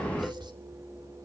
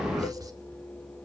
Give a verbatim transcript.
(no speech)